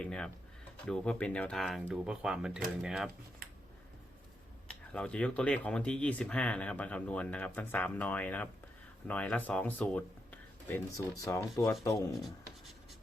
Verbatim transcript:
นะครับดูเพื่อเป็นแนวทางดูเพื่อความบันเทิงนะครับเราจะยกตัวเลขของวันที่ยี่สิบห้านะครับมาคำนวณนะครับทั้งสามหน่วยนะครับหน่วยละสองสูตรเป็นสูตรสองตัวตรง